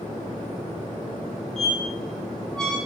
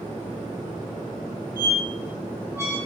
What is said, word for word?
(no speech)